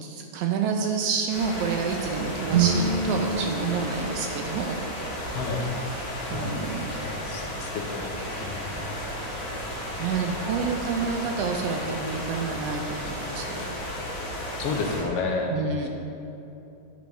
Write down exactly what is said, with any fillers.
必ずしもこれがいつでも正しいとは私は思わないんですけども、まあでもこういう考え方はおそらくアメリカにはないと思います。そうですよね。うん